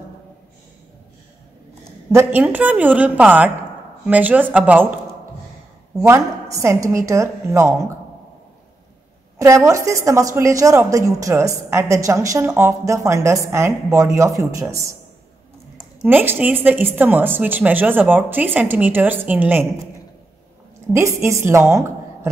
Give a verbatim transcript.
The intramural part measures about one centimeter long, traverses the musculature of the uterus at the junction of the fundus and body of uterus. Next is the isthmus, which measures about three centimeters in length. This is long,